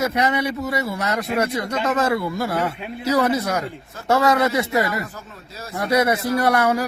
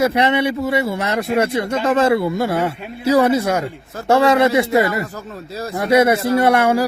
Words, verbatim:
family पुरै घुमाएर सुरक्षित हुन्छ तपाईहरु घुम्नु न त्यो हो नि सर तपाईहरुले त्यस्तै हैन त्यही त सिंगल आउनु